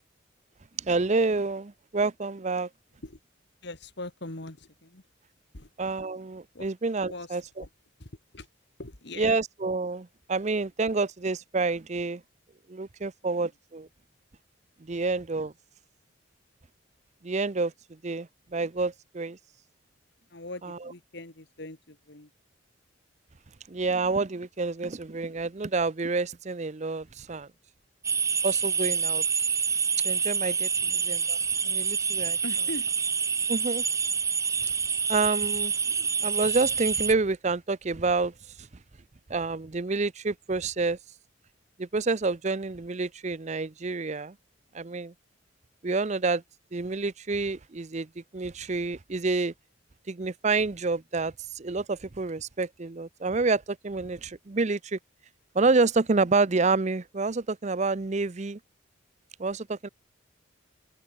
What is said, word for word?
Hello, welcome back. Yes, welcome once again. Um, it's been an Was insightful. yeah, Yes, so I mean, thank God today's Friday. Looking forward to the end of the end of today by God's grace. and what the Um, weekend is going to bring. yeah, what the weekend is going to bring. I know that I'll be resting a lot and also going out to enjoy my dirty December in a little way I can. um, I was just thinking maybe we can talk about um, the military process, the process of joining the military in Nigeria. I mean, we all know that the military is a dignitary, is a dignifying job that a lot of people respect a lot. And when we are talking military, military, we're not just talking about the army. We're also talking about navy. We're also talking